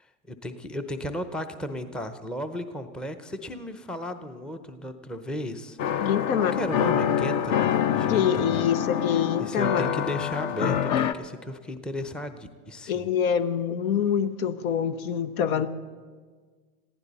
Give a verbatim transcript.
Eu tenho que, eu tenho que anotar aqui também, tá? Lovely Complex. Você tinha me falado um outro da outra vez. Gintama. Qual que era o nome? Gintama. Que isso, Gintama. Esse eu tenho que deixar aberto aqui, porque esse aqui eu fiquei interessadíssimo. Ele é muito bom, Gintama.